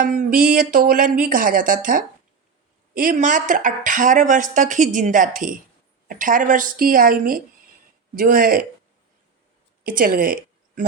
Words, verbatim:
भी ये तोलन भी कहा जाता था। ये मात्र अट्ठारह वर्ष तक ही जिंदा थे। अट्ठारह वर्ष की आयु में जो है ये चल गए।